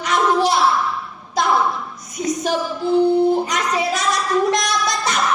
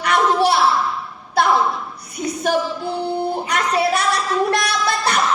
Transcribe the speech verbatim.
awak tahu si sebu asera